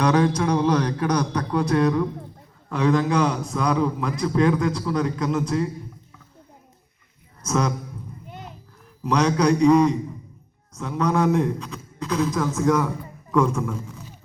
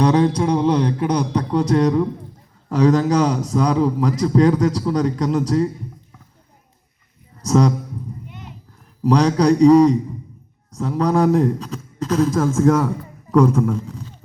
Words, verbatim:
నిర్వహించడంలో ఎక్కడ తక్కువ చేయరు. ఆ విధంగా సారు మంచి పేరు తెచ్చుకున్నారు ఇక్కడి నుంచి. సార్ మా యొక్క ఈ సన్మానాన్ని స్వీకరించాల్సిగా కోరుతున్నాను.